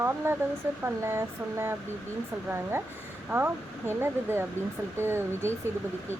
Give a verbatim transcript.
நார்மலாக ஏதாவது சார் பண்ணேன் சொன்னேன் அப்படி இப்படின்னு சொல்கிறாங்க. ஆ என்னது இது அப்படின்னு சொல்லிட்டு விஜய் சேதுபதி கேட்க